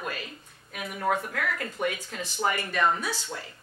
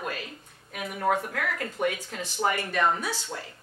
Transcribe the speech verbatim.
way, and the North American plate's kind of sliding down this way.